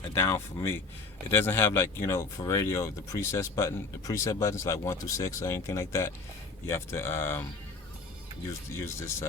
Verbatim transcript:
down for me. It doesn't have like, you know, for radio, the preset button, the preset buttons like one through six or anything like that. You have to um, use use this uh,